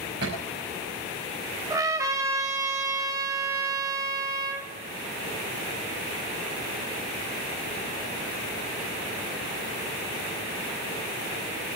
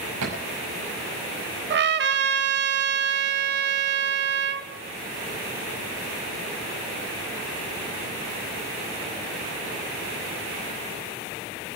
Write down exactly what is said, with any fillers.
(no speech)